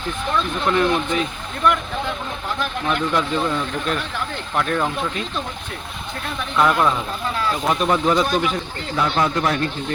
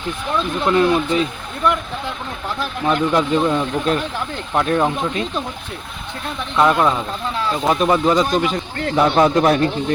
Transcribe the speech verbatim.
কিছুক্ষণের মধ্যেই মা দুর্গার বুকের পাটের অংশটি কারা করা হবে। তো গতবার দু হাজার চব্বিশে দাঁড় করাতে পারিনি, কিন্তু